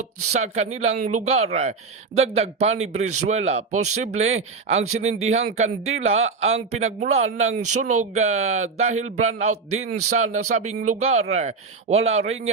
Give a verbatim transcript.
sa kanilang lugar. Dagdag pa ni Brizuela, posible ang sinindihang kandila ang pinagmulan ng sunog uh, dahil brownout din sa nasabing lugar. Wala ring